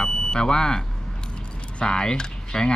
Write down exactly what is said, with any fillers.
แปลว่าสายใช้งาน